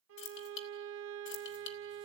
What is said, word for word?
(no speech)